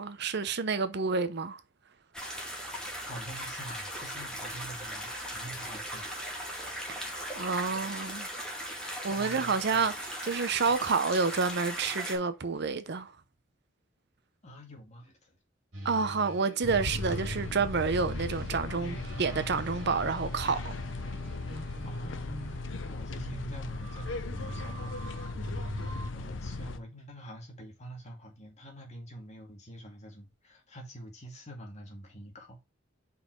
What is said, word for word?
啊，是是那个部位吗？好像不是，就是好像那个没有好吃。哦，我们这好像就是烧烤有专门吃这个部位的。啊，有吗？哦，好，我记得是的，就是专门有那种掌中点的掌中宝，然后烤。我之前在我们这边的烧烤店，呃，吃过那个好像是北方的烧烤店，他那边就没有鸡爪这种，它只有鸡翅膀那种可以烤。